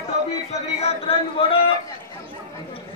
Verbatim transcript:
पगड़ी का तुरंत बोलो।